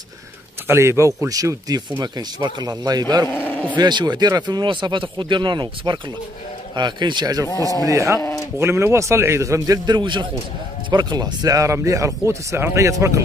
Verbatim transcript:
تقليبه وكل شيء والديفو ما كاينش تبارك الله الله يبارك. وفيها شي وحدين راه فيهم الوصفات الخوت ديال نانوكس تبارك الله. راه كاين شي حاجه الخوت مليحه وغلم من وصل العيد غلم ديال الدرويش الخوت تبارك الله. السلعه راه مليحه الخوت والسلعه نقيه تبارك الله.